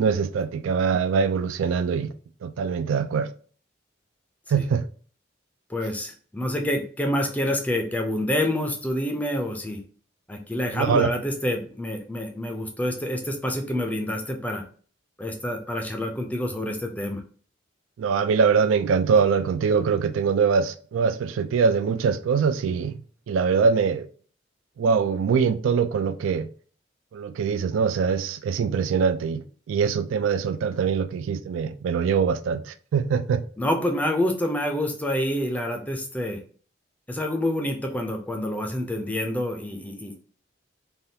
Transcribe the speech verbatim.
No es estática, va, va evolucionando y totalmente de acuerdo. Sí. Pues no sé qué, qué más quieras que, que abundemos, tú dime, o si aquí la dejamos. La No, verdad, este, me, me, me gustó este, este espacio que me brindaste para, esta, para charlar contigo sobre este tema. no, a mí la verdad me encantó hablar contigo. Creo que tengo nuevas, nuevas perspectivas de muchas cosas y, y la verdad me, wow, muy en tono con lo que, con lo que dices, ¿no? O sea, es, es impresionante y, y eso tema de soltar también lo que dijiste me, me lo llevo bastante. No, pues me da gusto, me da gusto ahí. La verdad, este, es algo muy bonito cuando, cuando lo vas entendiendo y, y,